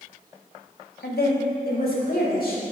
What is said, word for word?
And then it was clear that she